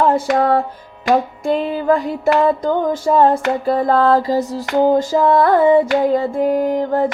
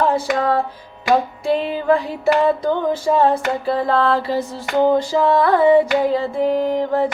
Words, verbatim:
आशा भक्तेव हिततोषा सकलाघसुषोषा जय देव।